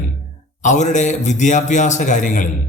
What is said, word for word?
അവരുടെ വിദ്യാഭ്യാസ കാര്യങ്ങളിൽ